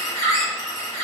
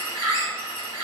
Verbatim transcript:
(no speech)